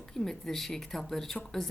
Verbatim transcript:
Kıymetlidir şiir kitapları. Çok özel.